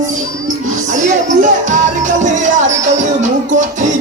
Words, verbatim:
அரிய உள்ள ஆறு கல்லு ஆறு கல்லு மூக்கோட்டி